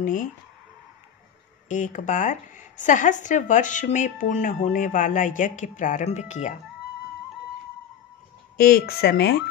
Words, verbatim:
ने एक बार सहस्त्र वर्ष में पूर्ण होने वाला यज्ञ प्रारंभ किया। एक समय